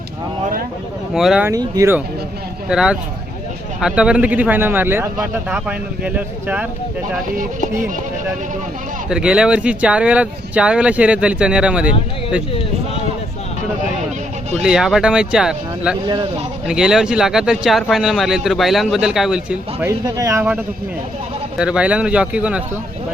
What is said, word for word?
मोरा आणि हिरो. तर आज आतापर्यंत किती फायनल मारले? आज वाटतं दहा फायनल, गेल्या वर्षी चार, त्याच्या आधी तीन, त्याच्या आधी दोन. तर गेल्या वर्षी चार वेळा चार वेळा शर्यत झाली चनेरामध्ये. कुठले ह्या बाटामध्ये चार आणि गेल्या वर्षी लगातार चार फायनल मारले. तर बैलांबद्दल काय बोलशील? बैल तर काय ह्या बाटा तुकमी आहे. तर बैलांवर जॉकी कोण असतो?